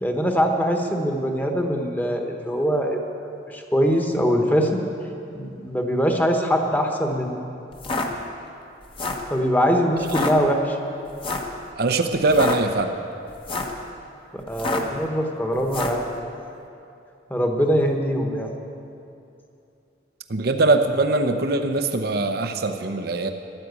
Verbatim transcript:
لان انا ساعات بحس ان البني ادم ال- اللي هو مش كويس او الفاسد ما بيبقاش عايز حد احسن منه، فبيبقى عايز الناس كلها وحشه. انا شفت كده بعينيا فعلا. فدي حاجة بستغربها يعني، ربنا يهديهم يعني. بجد انا اتمنى ان كل الناس تبقى احسن في يوم من الايام.